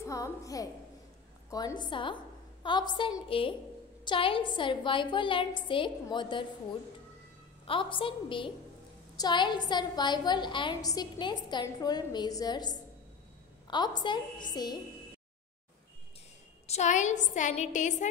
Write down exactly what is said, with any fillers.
Form है। कौन सा? Option a child survival and safe motherhood, option B child survival and sickness control measures, option C child sanitation